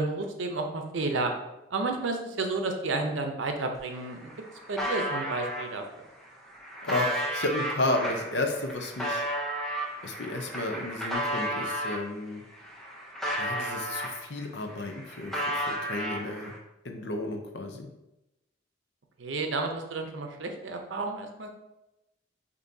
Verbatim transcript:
Berufsleben auch mal Fehler, aber manchmal ist es ja so, dass die einen dann weiterbringen. Gibt es bei dir so 'n Beispiel dafür? Ah, ich habe 'n paar, aber das Erste, was mich was mir erst mal in den Sinn kommt, ist, ähm, ja, dieses zu viel Arbeiten für für für keine Entlohnung quasi. Okay, damit hast du dann schon mal schlechte Erfahrungen erst mal